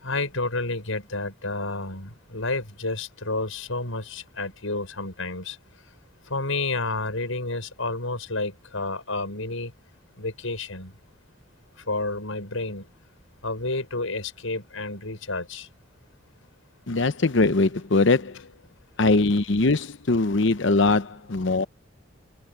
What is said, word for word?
I totally get that. Uh, life just throws so much at you sometimes. For me, uh, reading is almost like uh, a mini vacation for my brain, a way to escape and recharge. That's a great way to put it. I used to read a lot more